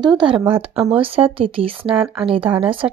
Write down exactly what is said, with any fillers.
हिंदू धर्मात अमावस्या तिथी स्नान आणि दानासाठी